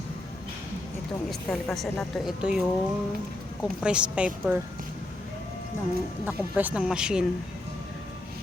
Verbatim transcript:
Itong style kasi na to, ito yung compressed paper ng na-compress ng machine.